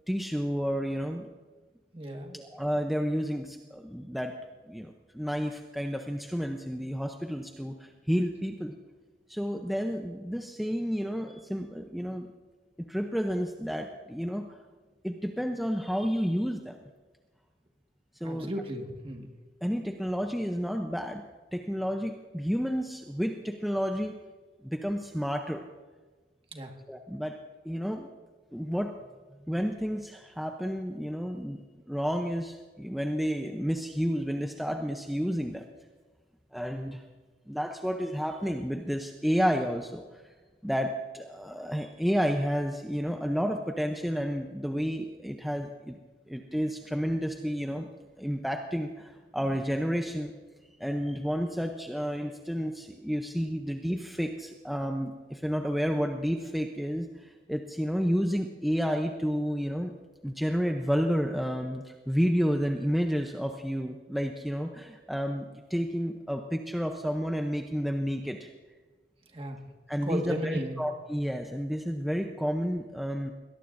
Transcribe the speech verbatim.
tissue, or you know Yeah. uh, they were using s- that you know knife kind of instruments in the hospitals to heal people. So then this saying, you know sim- you know it represents that, you know it depends on how you use them. So Absolutely. Hmm. any technology is not bad. Technology, humans with technology become smarter. Yeah. But you know what, when things happen, you know wrong is when they misuse, when they start misusing them. And that's what is happening with this AI also. That uh, AI has, you know a lot of potential, and the way it has it, it is tremendously, you know impacting our generation. And one such uh, instance, you see the deep fakes. Um, if you're not aware what deep fake is, it's, you know using AI to, you know generate vulgar um, videos and images of you, like, you know um, taking a picture of someone and making them naked. Yeah. And these Called are very Gemini. com- yes, and this is very common um,